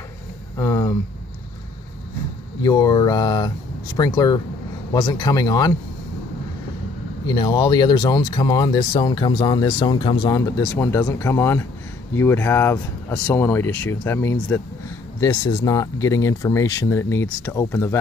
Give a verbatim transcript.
um, your uh, sprinkler wasn't coming on. You know, all the other zones come on, this zone comes on, this zone comes on, but this one doesn't come on. You would have a solenoid issue. That means that this is not getting information that it needs to open the valve.